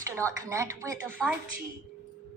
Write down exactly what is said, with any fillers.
do not connect with the five G.